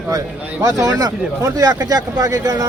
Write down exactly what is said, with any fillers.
ਬਸ ਹੁਣ ਹੁਣ ਤੂੰ ਅੱਖ ਚੱਕ ਪਾ ਕੇ ਕਹਿਣਾ